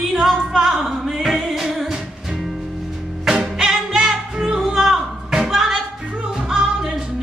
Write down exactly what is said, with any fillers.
She don't follow me.